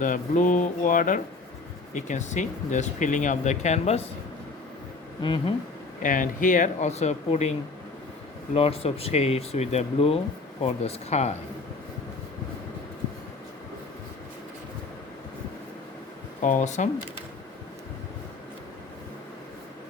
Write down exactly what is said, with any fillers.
the blue water. You can see just filling up the canvas. Mm-hmm. And here also putting lots of shades with the blue for the sky. Awesome.